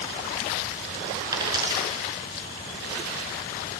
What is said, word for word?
(no speech)